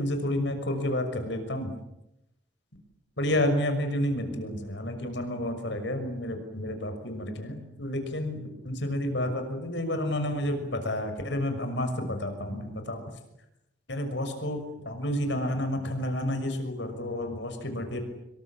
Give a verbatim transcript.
उनसे थोड़ी मैं खोल के बात कर लेता हूँ। बढ़िया आदमी अपनी ट्यूनिंग मिलती है उनसे, हालांकि उम्र में बहुत फ़र्क है, मेरे मेरे बाप की उम्र के हैं, लेकिन उनसे मेरी बात बात होती थी। एक बार उन्होंने मुझे बताया, कह रहे मैं ब्रह्मास्त्र बताता हूँ। मैं बताओ? कह रहे बॉस को चापलूसी लगाना, मक्खन लगाना ये शुरू कर दो और बॉस के बर्थडे